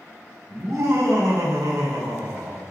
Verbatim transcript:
Whoa!